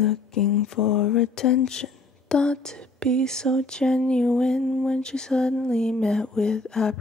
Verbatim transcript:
Looking for attention, thought to be so genuine when she suddenly met with apprehension.